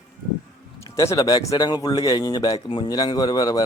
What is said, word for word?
അത്യാവശ്യം back side ഞങ്ങൾ full കഴിഞ്ഞ് കഴിഞ്ഞാൽ ബാക്ക് മുന്നിൽ ഞങ്ങൾക്ക് ഒരു